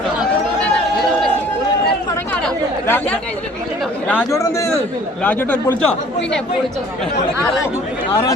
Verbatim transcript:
രാജോട്ടൻ എന്ത് ചെയ്ത്? രാജോട്ടൻ പൊളിച്ചോ?